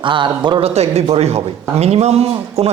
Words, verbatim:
আর বড়টা তো এক দুই বড়ই হবে মিনিমাম কোনো